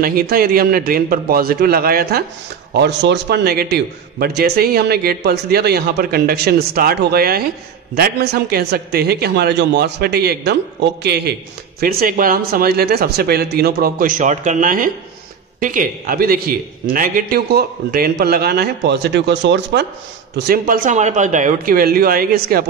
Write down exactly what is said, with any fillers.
नहीं था यदि हमने ड्रेन पर पॉजिटिव लगाया था और सोर्स पर नेगेटिव, बट जैसे ही हमने गेट पल्स दिया तो यहाँ पर कंडक्शन स्टार्ट हो गया है। दैट मीन्स हम कह सकते हैं कि हमारा जो मॉसफेट है ये एकदम ओके है। फिर से एक बार हम समझ लेते हैं। सबसे पहले तीनों प्रोब को शॉर्ट करना है, ठीक है। अभी देखिए, नेगेटिव को ड्रेन पर लगाना है, पॉजिटिव को सोर्स पर। तो सिंपल सा हमारे पास डायोड की वैल्यू आएगी इसके